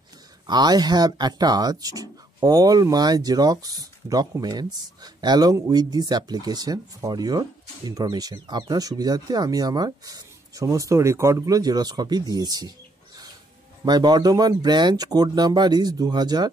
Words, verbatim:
I have attached all my Xerox documents along with this application for your information. আপনার সুবিধার্থে আমি আমার সমস্ত রেকর্ডগুলো জেরক্স কপি দিয়েছি. My Bardhaman branch code number is two thousand